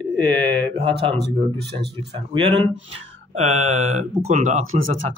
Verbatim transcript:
E, hatamızı gördüyseniz lütfen uyarın. E, bu konuda aklınıza tak